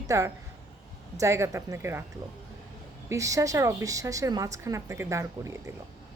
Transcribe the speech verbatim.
তার জায়গাতে আপনাকে রাখলো, বিশ্বাস আর অবিশ্বাসের মাঝখানে আপনাকে দাঁড় করিয়ে দিল।